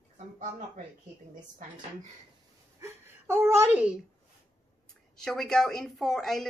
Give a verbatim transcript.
I'm, I'm not really keeping this painting. Alrighty. Shall we go in for a